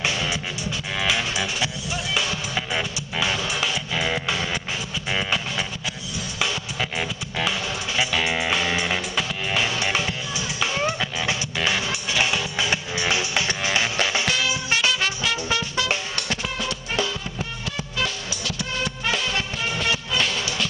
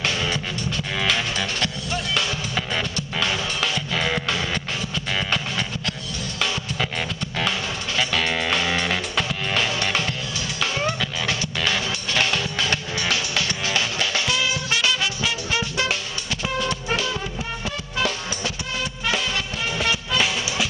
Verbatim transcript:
(no speech)